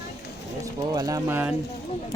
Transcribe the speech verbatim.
Yes po, halaman.